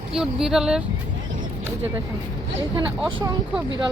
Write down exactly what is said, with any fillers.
cute বিড়ালের, এই যে দেখেন এখানে অসংখ্য বিড়াল